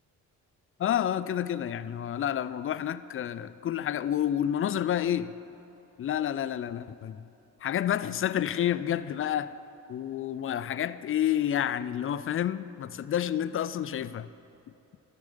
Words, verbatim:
اه اه كده كده يعني هو لا لا الموضوع هناك آه، كل حاجه و- والمناظر بقى ايه. لا لا لا لا لا لا لا. حاجات بقى تحسها تاريخيه بجد بقى، وحاجات ايه يعني اللي هو فاهم ما تصدقش ان انت اصلا شايفها.